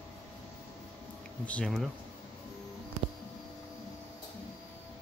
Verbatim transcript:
в землю.